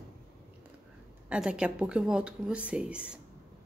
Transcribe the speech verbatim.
Ah, daqui a pouco eu volto com vocês.